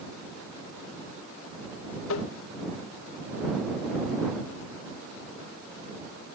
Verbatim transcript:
(no speech)